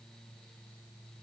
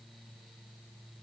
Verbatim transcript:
(no speech)